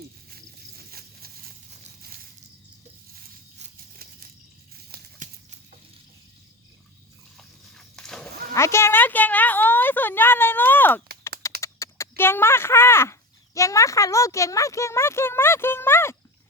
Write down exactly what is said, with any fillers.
อ่ะเก่งแล้วเก่งแล้วโอ้ยสุดยอดเลยลูกเก่งมากค่ะเก่งมากค่ะลูกเก่งมากเก่งมากเก่งมากเก่งมาก